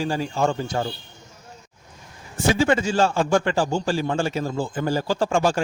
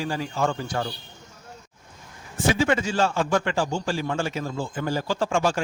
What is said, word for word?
అయిందని ఆరోపించారు. సిద్దిపేట జిల్లా అక్బర్పేట భూంపల్లి మండల కేంద్రంలో ఎమ్మెల్యే కొత్త ప్రభాకర్